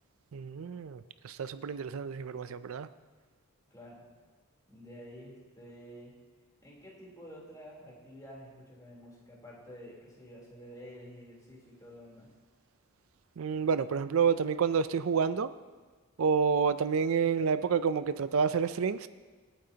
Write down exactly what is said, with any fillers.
Mm, está súper interesante esa información, ¿verdad? Claro. De ahí, este, ¿en qué tipo de otras actividades escuchas también música, aparte de, qué sé yo, hacer deberes, ejercicio y todo lo demás? Mm, bueno, por ejemplo, también cuando estoy jugando, o también en la época como que trataba de hacer strings,